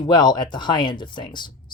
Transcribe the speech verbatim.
well at the high end of things.